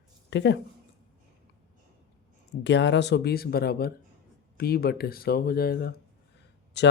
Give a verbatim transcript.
ठीक है। ग्यारह सौ बीस बराबर पी बटे सौ हो जाएगा।